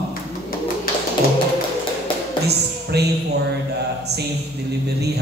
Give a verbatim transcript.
Please pray for the safe delivery.